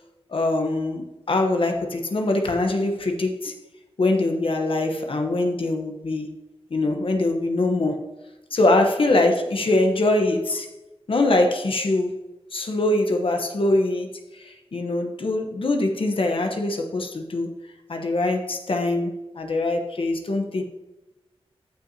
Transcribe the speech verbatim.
um how will I put it? Nobody can actually predict when they will be alive and when they will be, you know, when they will be no more. So I feel like you should enjoy it, not like you should slow it, over slow it, you know, do do the things that you're actually supposed to do at the right time, at the right place. Don't take